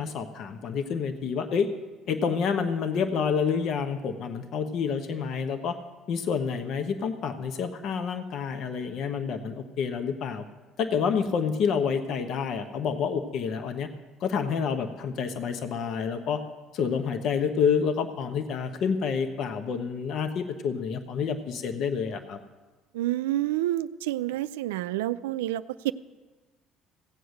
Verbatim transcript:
มาสอบถามก่อนที่ขึ้นเวทีว่าเอ้ยไอ้ตรงเนี้ยมันมันเรียบร้อยแล้วหรือยังผมอะมันเข้าที่แล้วใช่ไหมแล้วก็มีส่วนไหนไหมที่ต้องปรับในเสื้อผ้าร่างกายอะไรอย่างเงี้ยมันแบบมันโอเคแล้วหรือเปล่าถ้าเกิดว่ามีคนที่เราไว้ใจได้อะเขาบอกว่าโอเคแล้วอันเนี้ยก็ทำให้เราแบบทำใจสบายๆแล้วก็สูดลมหายใจลึกๆแล้วก็พร้อมที่จะขึ้นไปกล่าวบนหน้าที่ประชุมอย่างเงี้ยพร้อมที่จะพรีเซนต์ได้เลยอะครับอืมจริงด้วยสินะเรื่องพวกนี้เราก็คิด